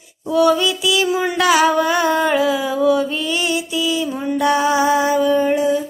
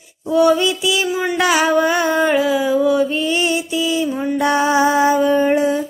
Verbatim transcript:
ओविती मुंडावळ ओविती मुंडावळ